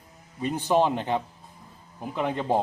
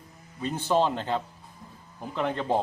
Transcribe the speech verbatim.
วินซ่อนนะครับผมกำลังจะบอก